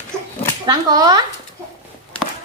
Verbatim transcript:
Rắn con.